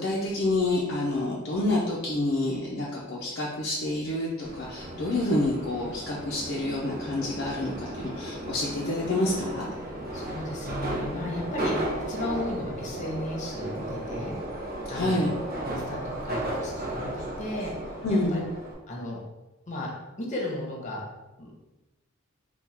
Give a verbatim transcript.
具体的に、あの、どんな時に、なんかこう比較しているとか、どういう風にこう比較してるような感じがあるのかっていうのを教えていただけますか？そうですね。まあ、やっぱり一番多いのは エスエヌエス を見てて、あの、はい。インスタとかインスタを見てて、やっぱり、うん。あの、まあ、見てるものが、うん